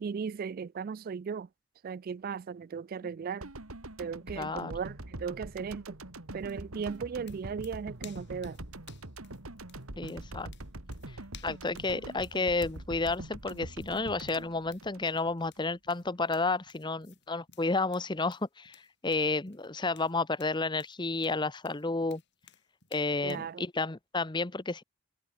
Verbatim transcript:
y dice, esta no soy yo. O sea, ¿qué pasa? Me tengo que arreglar, tengo que Claro. acomodar, me tengo que hacer esto. Pero el tiempo y el día a día es el que no te da. Sí, exacto. Exacto, hay que, hay que cuidarse porque si no va a llegar un momento en que no vamos a tener tanto para dar, si no, no nos cuidamos, si no, eh, o sea, vamos a perder la energía, la salud, eh, Claro. y tam- también porque si